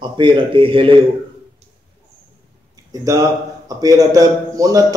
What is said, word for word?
අපේ රටේ හෙළයෝ එදා අපේ රට මොන